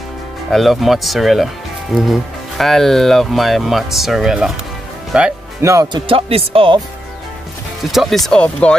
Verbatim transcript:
I love mozzarella. Mm-hmm. I love my mozzarella. Right? Now to top this off, to top this off, guys.